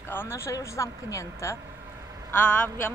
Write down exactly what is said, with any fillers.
One, że już zamknięte, a ja